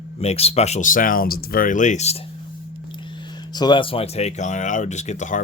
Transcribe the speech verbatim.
make special sounds at the very least. So that's my take on it. I would just get the hard